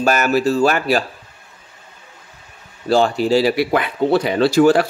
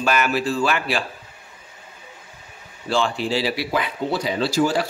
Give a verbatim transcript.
ba mươi tư oát kìa. Rồi thì đây là cái quạt cũng có thể nó chưa tác